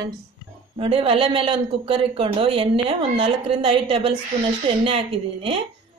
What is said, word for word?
ನೋಡಿ ಒಲೆ ಮೇಲೆ ಒಂದು ಕುಕ್ಕರ್ ಇಟ್ಕೊಂಡು ಎಣ್ಣೆ ಒಂದು ನಾಲ್ಕರಿಂದ ಐದು ಟೇಬಲ್ ಸ್ಪೂನ್ ಅಷ್ಟು ಎಣ್ಣೆ ಹಾಕಿದ್ದೀನಿ.